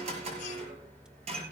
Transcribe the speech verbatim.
(no speech)